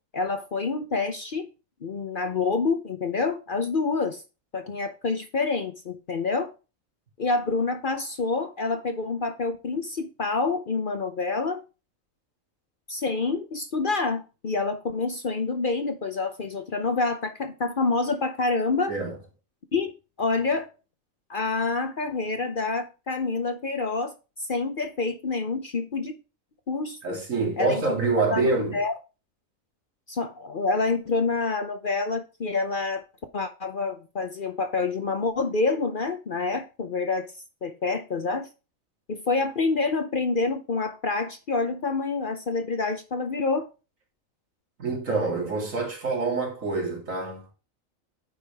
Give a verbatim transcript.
Ela foi em um teste na Globo, entendeu? As duas, só que em épocas diferentes, entendeu? E a Bruna passou, ela pegou um papel principal em uma novela sem estudar. E ela começou indo bem, depois ela fez outra novela, tá, ca- tá famosa pra caramba. Certo. E olha a carreira da Camila Queiroz sem ter feito nenhum tipo de curso. Assim, Ela posso abrir um entrou na adendo? novela, só- ela entrou na novela que ela atuava, fazia o papel de uma modelo, né? Na época, Verdades Secretas, acho. E foi aprendendo, aprendendo com a prática, e olha o tamanho, a celebridade que ela virou. Então, eu vou só te falar uma coisa, tá?